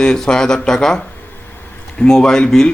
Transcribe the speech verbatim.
ছয় হাজার টাকা মোবাইল বিল